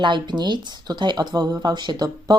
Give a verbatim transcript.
Leibniz tutaj odwoływał się do